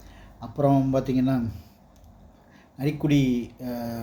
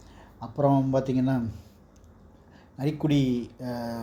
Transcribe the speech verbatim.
அப்புறம் பார்த்திங்கன்னா நரிக்குடி